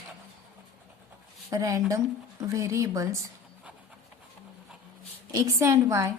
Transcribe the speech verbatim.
random variables x and y